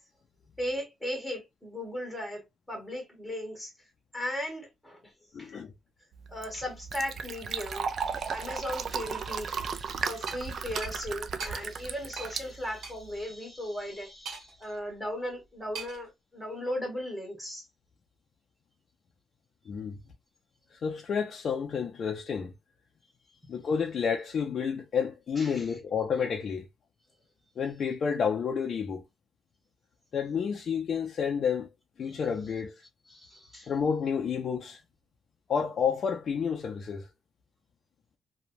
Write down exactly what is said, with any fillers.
Pay, Payhip, Google Drive, Public Links, and uh, Substack Medium, Amazon K D P, uh, free piercing, and even social platform where we provide uh, down and down downloadable links. Hmm. Substract sounds interesting because it lets you build an email list automatically when people download your ebook. That means you can send them future updates, promote new ebooks, or offer premium services.